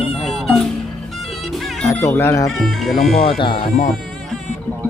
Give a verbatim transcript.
จบแล้วนะครับเดี๋ยวหลวงพ่อจะมอบ